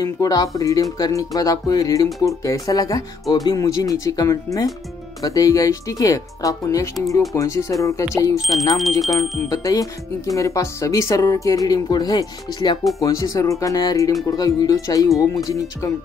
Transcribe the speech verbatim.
Redeem code आप redeem करने के बाद आपको ये रिडीम कोड कैसा लगा वो भी मुझे नीचे कमेंट में बताइएगा, ठीक है। और आपको नेक्स्ट वीडियो कौन से सर्वर का चाहिए उसका नाम मुझे कमेंट में बताइए, क्योंकि मेरे पास सभी सर्वर के रिडीम कोड है, इसलिए आपको कौन से सर्वर का नया रिडीम कोड का वीडियो चाहिए वो मुझे नीचे कमेंट